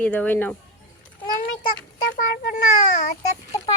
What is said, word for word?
দাও, ওই নাও। আমি থাকতে পারবো না, থাকতে